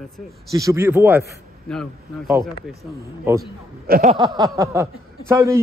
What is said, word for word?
That's it. So she'll be your wife? No, no, she's oh. up there somewhere. Oh. Tony.